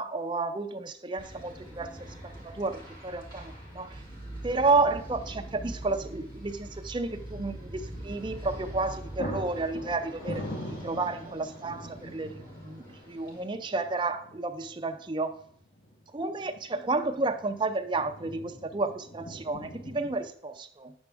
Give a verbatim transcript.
ho avuto un'esperienza molto diversa rispetto alla tua, perché poi in realtà no, no. Però ricor- cioè, capisco la se- le sensazioni che tu mi descrivi, proprio quasi di terrore all'idea di dover trovare in quella stanza per le ri- riunioni, eccetera, l'ho vissuta anch'io. Come, cioè, quando tu raccontavi agli altri di questa tua frustrazione, che ti veniva risposto?